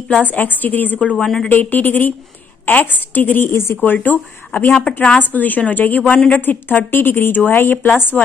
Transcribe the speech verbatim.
plus x degree is equal to one hundred eighty degree, x degree is equal to, अब यहाँ पर transposition हो जाएगी one hundred thirty degree जो है ये प्लस